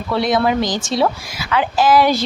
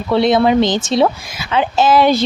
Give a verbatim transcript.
কোলে আমার মেয়ে ছিল। আর